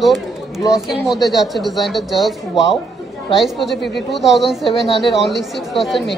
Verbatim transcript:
গ্লসির মধ্যে যাচ্ছে ডিজাইনটা, জাস্ট ওয়াও। প্রাইস পড়ছে fifty two thousand seven hundred, only six percent